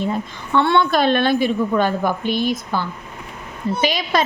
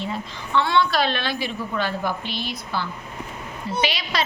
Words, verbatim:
அம்மா காலெல்லாம் கிறுக்கக்கூடாதுப்பா ப்ளீஸ்ப்பா. பேப்பர்